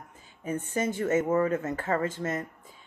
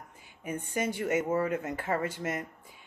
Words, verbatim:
and send you a word of encouragement